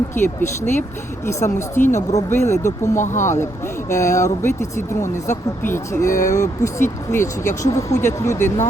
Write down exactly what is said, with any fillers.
Пішли б і самостійно б робили, допомагали б е, робити ці дрони, закупіть, е, пустіть клич. Якщо виходять люди на